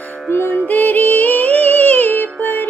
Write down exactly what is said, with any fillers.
मुंदरी पर